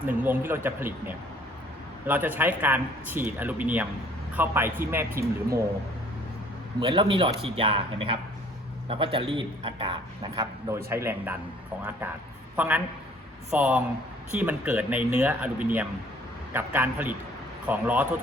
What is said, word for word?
หนึ่งวงที่เราจะผลิตเนี่ยเราจะใช้การฉีดอลูมิเนียมเข้าไปที่แม่พิมพ์หรือโมเหมือนเรามีหลอดฉีดยาเห็นไหมครับเราก็จะรีดอากาศนะครับโดยใช้แรงดันของอากาศเพราะงั้นฟองที่มันเกิดในเนื้ออลูมิเนียมกับการผลิตของล้อ